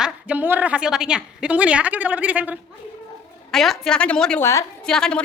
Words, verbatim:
jemur hasil batiknya. Ditungguin ya. Akhirnya kita boleh berdiri, sayang. Ayo, silakan jemur di luar. Silakan jemur